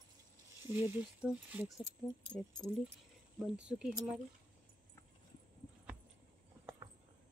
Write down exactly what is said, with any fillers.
ये दोस्तों देख सकते हैं एक पुली बन चुकी हमारी।